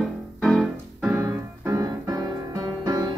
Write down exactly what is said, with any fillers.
(no speech)